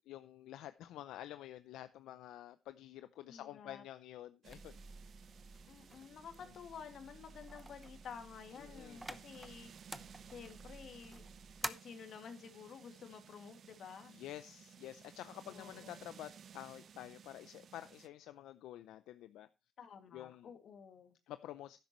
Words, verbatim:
yung lahat ng mga alam mo yun, lahat ng mga paghihirap ko dun sa Hirap. kumpanyang yun, ayun. Mm, nakakatuwa naman, magandang balita nga 'yan. Mm. Kasi siyempre kahit sino naman siguro gusto ma-promote, 'di ba? Yes, yes. At saka kapag naman Oo, nagtatrabaho tayo para isa parang isa yun sa mga goal natin, 'di ba? tama, Yung oo. ma-promote